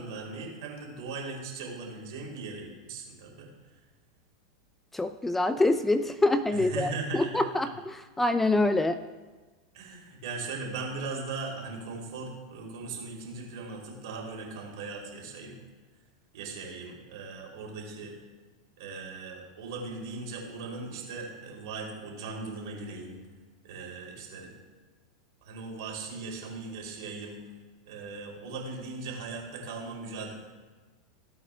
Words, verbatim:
vermeyi hem de doğayla iç içe olabileceğim bir yere gitmişsin tabii. Çok güzel tespit. Lider. Aynen öyle. Yani şöyle ben biraz daha hani konfor konusunu ikinci plana atıp daha böyle kamp hayatı yaşayayım, yaşayayım. Ee, oradaki e, olabildiğince oranın işte e, vibe, o jungle'ına gireyim. Ee, işte hani o vahşi yaşamı yaşayayım. Ee, olabildiğince hayatta kalma mücadelesi